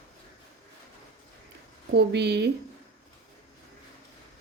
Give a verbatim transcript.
কবি